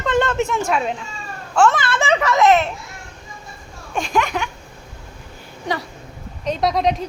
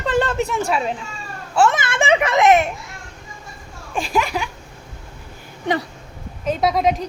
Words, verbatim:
করলেও পিছন ছাড়বে না। ও মা আদর খাবে না, এই পাখাটা ঠিক